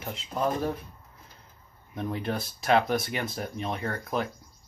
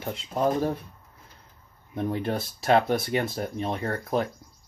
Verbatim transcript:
touch positive, then we just tap this against it and you'll hear it click.